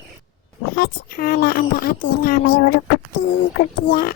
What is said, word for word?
H ஆனா அந்த ஆட்டினா ஒரு குட்டி குட்டியா